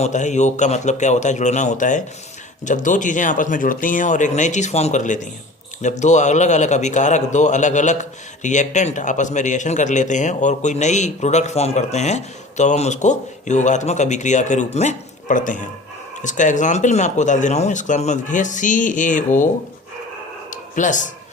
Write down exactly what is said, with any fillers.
होता है। योग का मतलब क्या होता है? जुड़ना होता है। जब दो चीज़ें आपस में जुड़ती हैं और एक नई चीज़ फॉर्म कर लेती हैं, जब दो अलग अलग अभिकारक, दो अलग अलग रिएक्टेंट आपस में रिएक्शन कर लेते हैं और कोई नई प्रोडक्ट फॉर्म करते हैं, तो अब हम उसको योगात्मक अभिक्रिया के रूप में पढ़ते हैं। इसका एग्जाम्पल मैं आपको बता दे रहा हूँ। इसका मतलब देखिए सी ए ओ प्लस